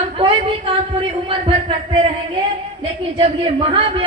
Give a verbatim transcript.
कोई भी काम पूरी उम्र भर करते रहेंगे, लेकिन जब ये महाव्याधि